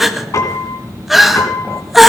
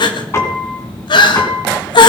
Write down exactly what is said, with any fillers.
(no speech)